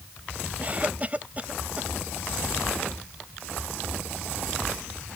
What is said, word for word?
(no speech)